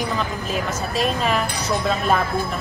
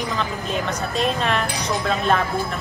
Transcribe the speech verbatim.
Mga problema sa tenga, sobrang labo ng